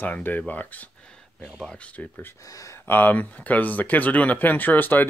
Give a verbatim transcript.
ten day box, mailbox, jeepers. Um, because the kids are doing a Pinterest idea.